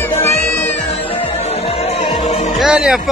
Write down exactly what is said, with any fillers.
يعني